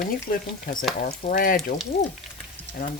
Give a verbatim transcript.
when you flip them, because they are fragile. Woo. And I'm